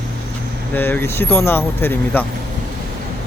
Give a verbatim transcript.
네, 여기 시도나 호텔입니다.